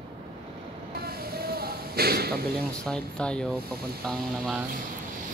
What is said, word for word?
Sa kabilang side tayo, papuntang naman